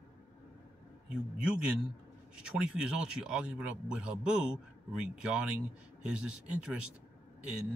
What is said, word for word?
Yugen, she's twenty-two years old, she argues with her, with her boo regarding his disinterest in